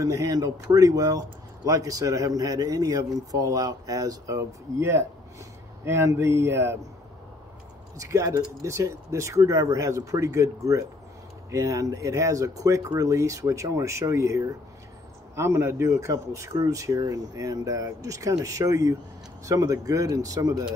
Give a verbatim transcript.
in the handle pretty well. Like I said, I haven't had any of them fall out as of yet. And the uh, it's got a, this this screwdriver has a pretty good grip, and it has a quick release, which I want to show you here. I'm going to do a couple screws here and and uh, just kind of show you some of the good and some of the